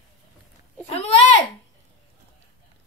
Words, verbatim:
Emily!